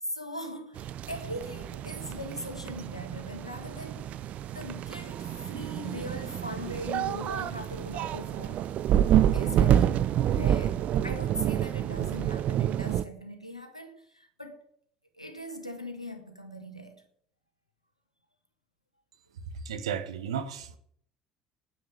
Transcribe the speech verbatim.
So everything is very social media driven rather than the kid-free, real fun way Show to off that. is very rare. I would say that it doesn't happen. It does definitely happen, but it is definitely have become very rare. Exactly. You know,